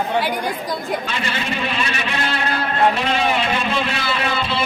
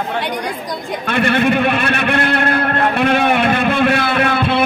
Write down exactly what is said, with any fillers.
Adidas kau je. Ada lagi tu, ada apa? Ada apa?